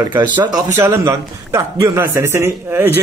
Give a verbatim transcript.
Arkadaşlar altmış alemden. Bak diyorum lan seni seni Ece